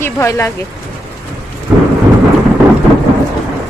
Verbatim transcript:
কি ভয় লাগে।